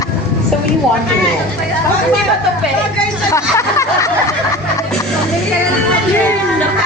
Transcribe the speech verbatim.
So what do you want to do? Bagay sa